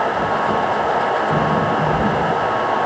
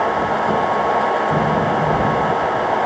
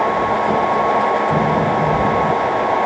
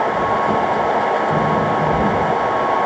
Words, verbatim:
(no speech)